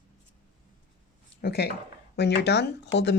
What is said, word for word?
Okay, when you're done, hold the